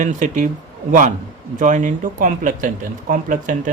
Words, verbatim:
Sensitive one join into complex sentence. Complex sentence